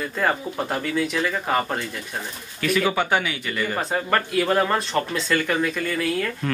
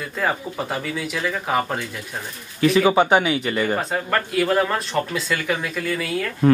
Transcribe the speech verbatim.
देते आपको पता भी नहीं चलेगा कहाँ पर रिजेक्शन है, किसी को पता नहीं चलेगा। बट ये वाला माल शॉप में सेल करने के लिए नहीं है,